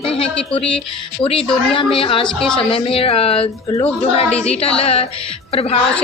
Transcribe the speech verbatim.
हैं कि पूरी पूरी दुनिया में आज के समय में लोग जो है डिजिटल प्रभाव से